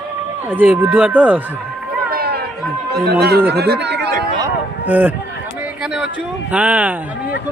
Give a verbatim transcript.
आज बुधवार तो मंदिर देखो हाँ